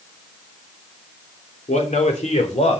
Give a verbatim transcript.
What knoweth he of love?